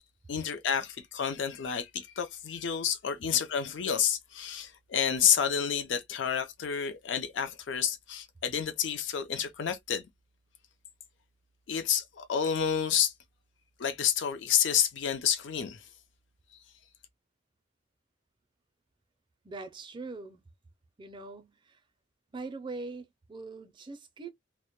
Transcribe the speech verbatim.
interact with content like TikTok videos or Instagram reels, and suddenly that character and the actor's identity feel interconnected. It's almost like the story exists beyond the screen. That's true. You know, by the way, we'll just skip